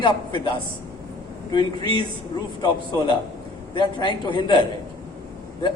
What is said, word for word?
up with us to increase rooftop solar. They are trying to hinder it.